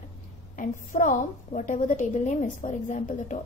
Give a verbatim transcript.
and from whatever the table name is. For example, the